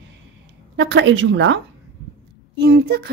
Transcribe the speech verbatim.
نقرأ الجملة. انتقل